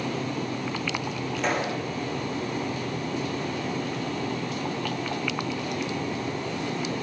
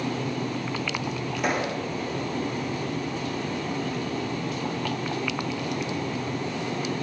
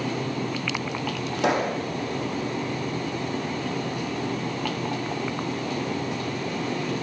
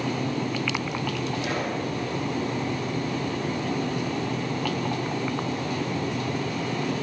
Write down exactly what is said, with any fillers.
(no speech)